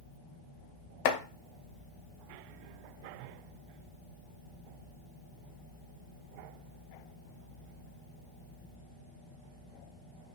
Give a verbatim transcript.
(no speech)